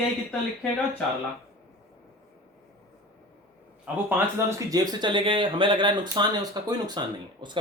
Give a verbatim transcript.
कितना लिखेगा, चार लाख। अब वो पांच हजार उसकी जेब से चले गए, हमें लग रहा है नुकसान है, उसका कोई नुकसान नहीं है, उसका